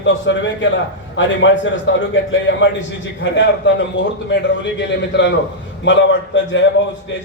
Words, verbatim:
तो सर्वे केला आणि माळशिरस तालुक्यातल्या एमआयडीसीची खऱ्या अर्थानं मुहूर्त मेढ रवली गेले. मित्रांनो, मला वाटतं जयभाऊ स्टेज